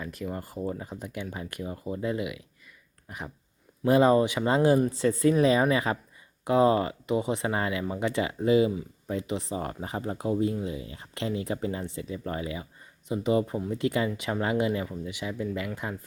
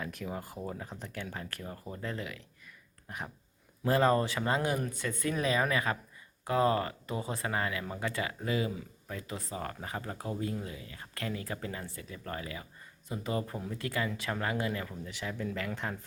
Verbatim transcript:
าน คิว อาร์ Code นะครับสแกนผ่าน คิว อาร์ Code ได้เลยนะครับเมื่อเราชำระเงินเสร็จสิ้นแล้วเนี่ยครับก็ตัวโฆษณาเนี่ยมันก็จะเริ่มไปตรวจสอบนะครับแล้วก็วิ่งเลยครับแค่นี้ก็เป็นอันเสร็จเรียบร้อยแล้วส่วนตัวผมวิธีการชำระเงินเนี่ยผมจะใช้เป็น Bank Transfer